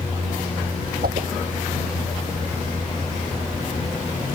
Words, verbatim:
(no speech)